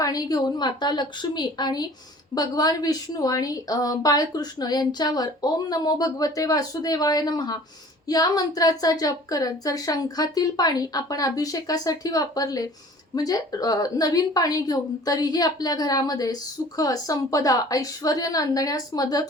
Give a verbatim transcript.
पाणी घेऊन माता लक्ष्मी आणि भगवान विष्णू आणि बाळकृष्ण यांच्यावर ओम नमो भगवते वासुदेवाय नमः या मंत्राचा जप करत जर शंखातील पाणी आपण अभिषेकासाठी वापरले, म्हणजे नवीन पाणी घेऊन, तरीही आपल्या घरामध्ये सुख, संपदा, ऐश्वर्य नांदण्यास मदत